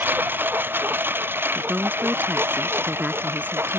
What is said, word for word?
He phones for a taxi to go back to his hotel.